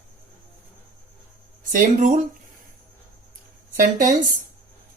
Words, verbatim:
Same rule. Sentence